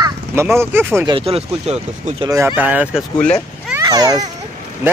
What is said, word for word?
मम्मा को क्यों फोन करे? चलो स्कूल चलो, तो स्कूल चलो। यहाँ पे आया इसका स्कूल है। आया